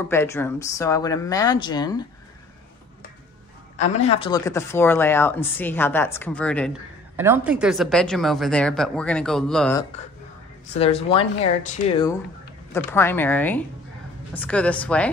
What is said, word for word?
bedrooms. So I would imagine, I'm gonna have to look at the floor layout and see how that's converted. I don't think there's a bedroom over there, but we're gonna go look. So there's one here too, the primary. Let's go this way.